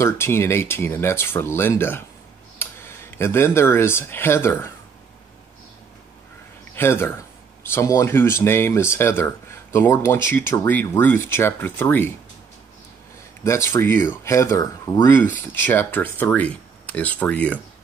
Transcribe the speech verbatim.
thirteen and eighteen, and that's for Linda. And then there is Heather. Heather. Someone whose name is Heather. The Lord wants you to read Ruth chapter three. That's for you. Heather, Ruth chapter three is for you.